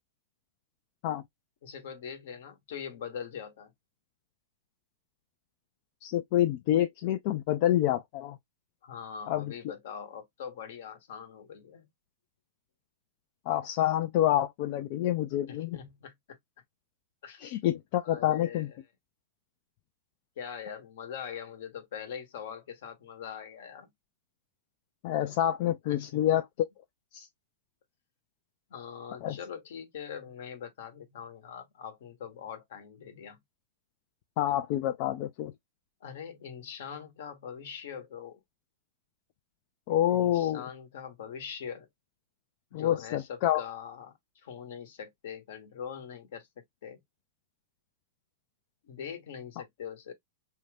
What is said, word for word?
हाँ। इसे कोई देख लेना तो ये बदल जाता है। उसे कोई देख ले तो बदल जाता है। हाँ अब अभी क्या- बताओ, अब तो बड़ी आसान हो गई है। आसान तो आपको लग रही है, मुझे नहीं। इतना बताने के बाद। अरे क्या यार, मजा आ गया, मुझे तो पहले ही सवाल के साथ मजा आ गया यार। ऐसा आपने पूछ लिया तो। आ, ऐस- चलो ठीक है, मैं बता देता हूँ यार, आपने तो बहुत टाइम ले लिया। हाँ, आप ही बता दो फिर। अरे इंसान का भविष्य ब्रो, ओ, इंसान का भविष्य वो जो है सबका। सबका, छू नहीं सकते, कंट्रोल नहीं कर सकते, देख नहीं सकते उसे।